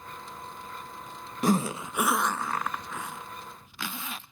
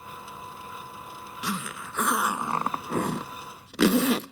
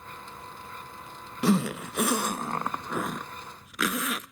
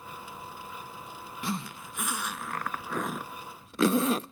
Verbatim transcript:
(no speech)